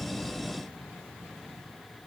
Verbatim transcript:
(no speech)